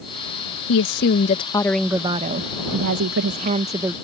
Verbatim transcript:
He assumed a tottering bravado, and as he put his hand to the